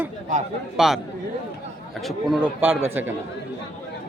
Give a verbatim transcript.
পার একশো পনেরো পার বেচা কেনা।